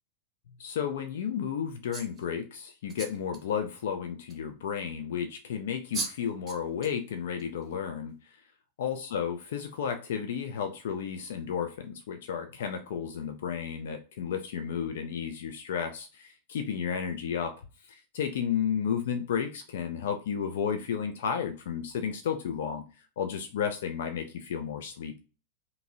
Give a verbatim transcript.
So, when you move during breaks, you get more blood flowing to your brain, which can make you feel more awake and ready to learn. Also, physical activity helps release endorphins, which are chemicals in the brain that can lift your mood and ease your stress, keeping your energy up. Taking movement breaks can help you avoid feeling tired from sitting still too long, while just resting might make you feel more sleepy.